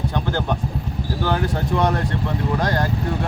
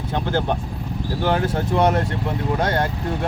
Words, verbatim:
చెంపదెబ్బ. ఎందుకంటే సచివాలయ సిబ్బంది కూడా యాక్టివ్గా